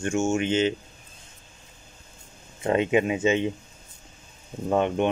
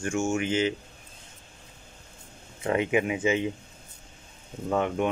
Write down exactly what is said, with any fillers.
ज़रूर ये ट्राई करने चाहिए। लॉकडाउन